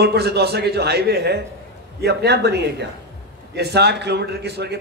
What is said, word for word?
ऊपर से दौसा के जो हाईवे है ये अपने आप बनी है क्या? ये साठ किलोमीटर की स्वर के